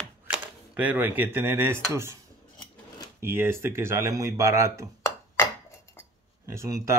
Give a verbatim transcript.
pero hay que tener estos y este que sale muy barato. Es un tarro.